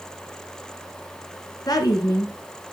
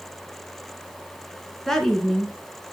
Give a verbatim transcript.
That evening,